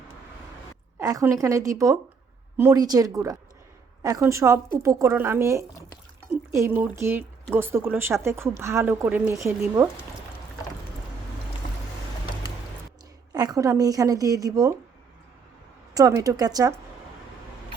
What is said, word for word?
এখন এখানে দিব মরিচের গুঁড়া। এখন সব উপকরণ আমি এই মুরগির গোস্তগুলোর সাথে খুব ভালো করে মেখে দিব। এখন আমি এখানে দিয়ে দিব টমেটো কেচাপ।